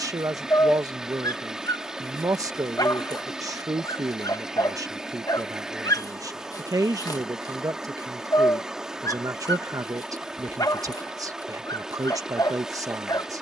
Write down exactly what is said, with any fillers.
true as it was and will be, Moscow will get the true feeling that Russian people about the revolution. Occasionally the conductor comes through as a matter of habit looking for tickets, but have been approached by both sides.